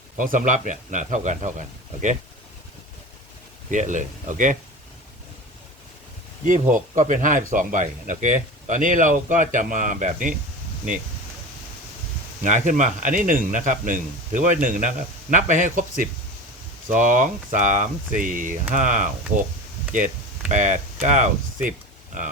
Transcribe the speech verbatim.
ของสำรับเนี่ยนะเท่ากันเท่ากันโอเคเพี้ยเลยโอเคยี่สิบหกก็เป็นห้าสิบสองใบโอเคตอนนี้เราก็จะมาแบบนี้นี่หงายขึ้นมาอันนี้หนึ่งนะครับหนึ่งถือว่าหนึ่งนะครับนับไปให้ครบสิบสองสามสี่ห้าหกเจ็ดแปดเก้าสิบ